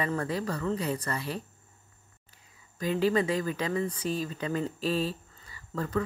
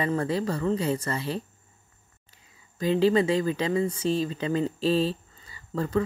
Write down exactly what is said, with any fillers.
मध्ये भरून घ्यायचं आहे। भेंडीमध्ये व्हिटॅमिन सी, व्हिटॅमिन ए भरपूर